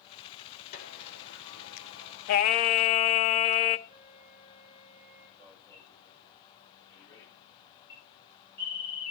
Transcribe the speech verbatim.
(no speech)